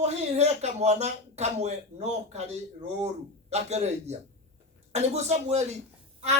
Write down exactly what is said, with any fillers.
Ohihe kamwana kamwe no kali roru gakereithia. Anigu Samueli